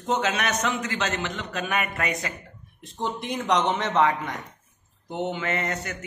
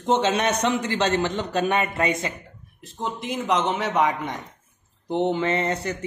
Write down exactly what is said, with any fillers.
इसको करना है समत्रिभाज्य, मतलब करना है ट्राइसेक्ट, इसको तीन भागों में बांटना है। तो मैं ऐसे